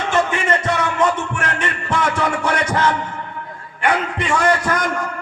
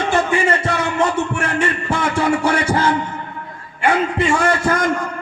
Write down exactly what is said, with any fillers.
দিনে যারা মধুপুরে নির্বাচন করেছেন, এমপি হয়েছেন,